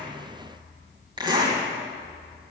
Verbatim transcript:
(no speech)